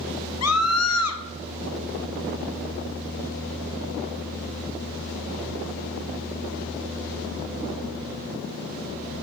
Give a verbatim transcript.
(no speech)